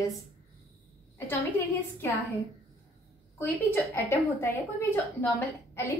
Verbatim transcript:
Atomic radius क्या है? कोई भी जो एटम होता है, कोई भी जो नॉर्मल